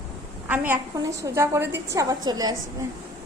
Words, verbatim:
আমি এক্ষুনি সোজা করে দিচ্ছি, আবার চলে আসবে।